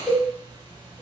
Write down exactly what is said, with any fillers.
(no speech)